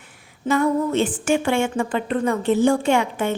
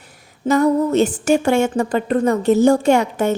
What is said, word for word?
ನಾವು ಎಷ್ಟೇ ಪ್ರಯತ್ನ ಪಟ್ಟರೂ ನಾವು ಗೆಲ್ಲೋಕೆ ಆಗ್ತಾಯಿಲ್ಲ.